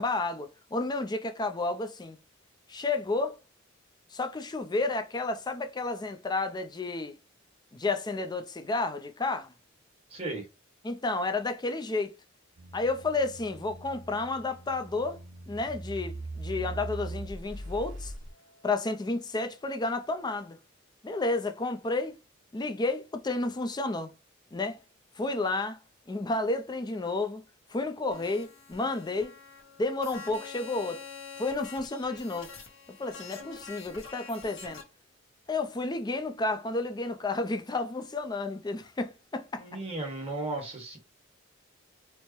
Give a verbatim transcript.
água. Ou no mesmo dia que acabou, algo assim. Chegou, só que o chuveiro é aquela, sabe aquelas entradas de, de acendedor de cigarro, de carro? Sei. Então, era daquele jeito. Aí eu falei assim, vou comprar um adaptador, né, de, de um adaptadorzinho de vinte volts para cento e vinte e sete para ligar na tomada. Beleza, comprei, liguei, o trem não funcionou, né? Fui lá, embalei o trem de novo, fui no correio, mandei, demorou um pouco, chegou outro. Foi e não funcionou de novo. Eu falei assim, não é possível, o que está acontecendo? Aí eu fui, liguei no carro, quando eu liguei no carro, eu vi que estava funcionando, entendeu? Minha nossa senhora.